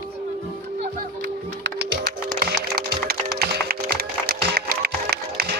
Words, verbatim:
(no speech)